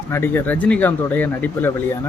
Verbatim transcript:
நடிகர் ரஜினிகாந்தோடைய நடிப்பில் வெளியான